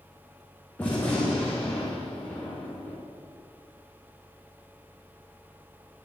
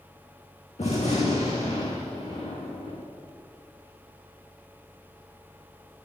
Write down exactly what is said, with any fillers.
(no speech)